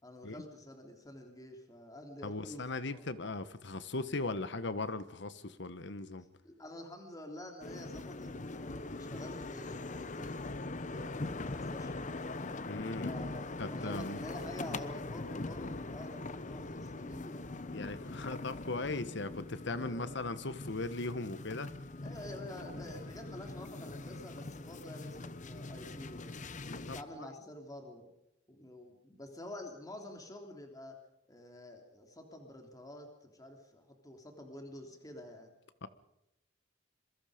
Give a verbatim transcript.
انا دخلت سنه سنه الجيش فعندي طب كل والسنة دي المعلومات. بتبقى في تخصصي ولا حاجة بره التخصص ولا ايه النظام؟ انا الحمد لله ان هي ظبطت واشتغلت في مم. كانت فبما ان هي حاجه حر حر اقدر احطها في السي في. يعني طب كويس، يعني كنت بتعمل مثلا سوفت وير ليهم وكده؟ ايوه ايوه هي حاجات مالهاش علاقه بالهندسه بس برضه يعني اسمها اي تي طب وبتتعامل مع كويس. السيرفر و... و... بس هو معظم الشغل بيبقى آه، سطب برنترات مش عارف احط سطب ويندوز كده يعني.